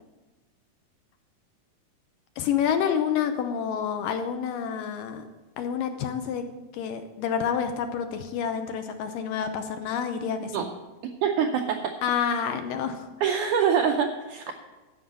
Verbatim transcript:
Si me dan alguna, como, alguna, alguna chance de que de verdad voy a estar protegida dentro de esa casa y no me va a pasar nada, diría que sí. No. Ah, no.